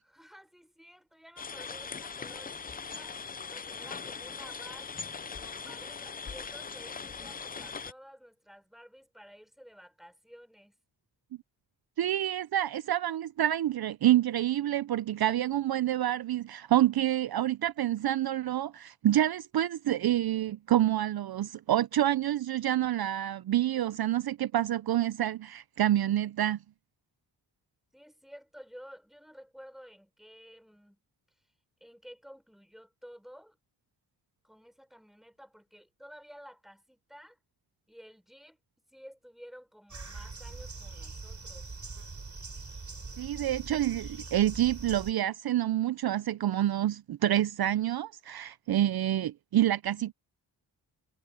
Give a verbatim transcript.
Ah, sí, es cierto, ya me acordé de una, pero era como una Barbie con varios asientos y ahí subíamos a todas nuestras Barbies para irse de vacaciones. Sí, esa, esa van estaba incre- increíble porque cabían un buen de Barbies, aunque ahorita pensándolo, ya después, eh, como a los ocho años, yo ya no la vi, o sea, no sé qué pasó con esa camioneta. Sí, es cierto, yo, yo no recuerdo en qué, mm, en qué concluyó todo con esa camioneta, porque todavía la casita y el Jeep sí estuvieron como más años con nosotros. Sí, de hecho el, el Jeep lo vi hace no mucho, hace como unos tres años, eh, y la casita